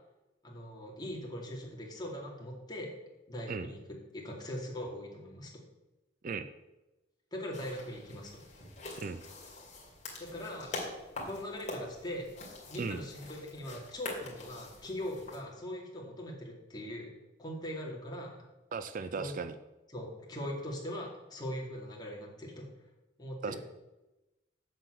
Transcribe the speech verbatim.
あの、いいところ就職できそうだなと思って大うん、学に行くっていう学生がすごい多いと思いますと。うん、だから大学に行きますと。うん、だから、この流れからして、みんなのうん、心情的には、頂点とか企業とか、そういう人を求めてるっていう根底があるから、確かに確かに。こう、そう、教育としては、そういう風な流れになっていると思って確る。